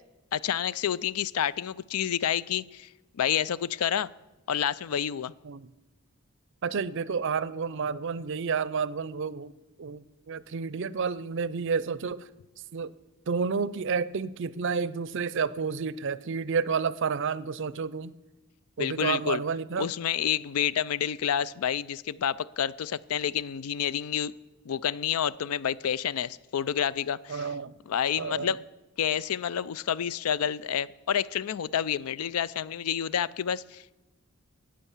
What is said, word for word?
अचानक से होती है कि स्टार्टिंग में कुछ चीज दिखाई कि भाई ऐसा कुछ करा और लास्ट में वही हुआ। हाँ। अच्छा ये देखो आर माधवन, यही आर माधवन वो, वो थ्री इडियट वाले में भी है, सोचो स- दोनों की एक्टिंग कितना एक दूसरे से अपोजिट है। थ्री इडियट वाला फरहान को सोचो तुम, वो भी तो बिल्कुल आर बिल्कुल। माधवन ही था। उसमें एक बेटा मिडिल क्लास भाई जिसके पापा कर तो सकते हैं लेकिन इंजीनियरिंग वो करनी है, और तुम्हें भाई पैशन है फोटोग्राफी का। हाँ भाई मतलब हाँ कैसे, मतलब उसका भी स्ट्रगल है, और एक्चुअल में होता भी है मिडिल क्लास फैमिली में यही होता है। आपके पास